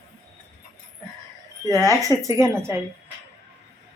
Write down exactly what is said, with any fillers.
ॲक्सेसची घ्या ना चावी.